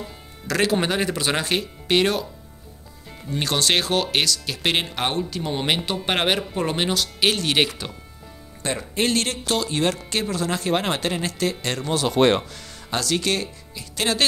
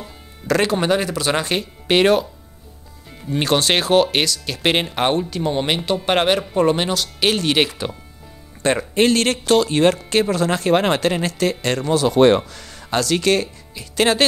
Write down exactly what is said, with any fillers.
recomendable este personaje, pero mi consejo es que esperen a último momento para ver por lo menos el directo. Ver el directo y ver qué personaje van a meter en este hermoso juego. Así que estén atentos.